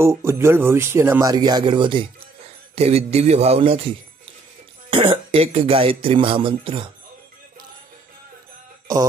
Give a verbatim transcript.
ઉજ્જવળ ભવિષ્યના માર્ગે આગળ વધે તેવી દિવ્ય ભાવનાથી એક ગાયત્રી મહામંત્ર